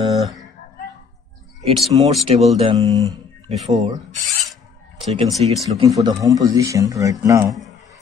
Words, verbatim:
uh, it's more stable than before. So you can see it's looking for the home position right now.